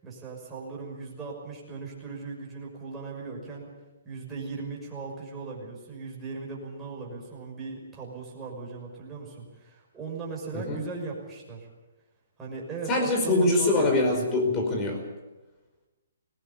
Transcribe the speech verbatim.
Mesela sallıyorum yüzde altmış dönüştürücü gücünü kullanabiliyorken yüzde yirmi çoğaltıcı olabiliyorsun. yüzde yirmi de bundan olabiliyorsun. Onun bir tablosu vardı hocam, hatırlıyor musun? Onda mesela hı hı. güzel yapmışlar. Hani evet, sadece sonuncusu bana biraz do dokunuyor.